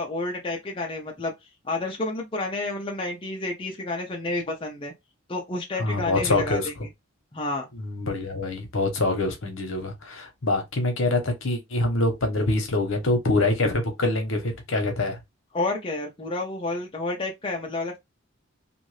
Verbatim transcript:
Old type के गाने मतलब आदर्श को मतलब पुराने मतलब नाइंटीज़ एटीज़ के गाने सुनने भी पसंद है, तो उस टाइप के हाँ गाने बहुत भी शौक है लगा उसको। देंगे। हाँ। हम्म, बढ़िया भाई, बहुत शौक है उसमें इन चीज़ों का। बाकी मैं कह रहा था कि हम लोग पंद्रह बीस लोग हैं तो पूरा ही कैफे बुक कर लेंगे, फिर क्या कहता है? और क्या यार, पूरा वो हॉल हॉल टाइप का है मतलब अलग।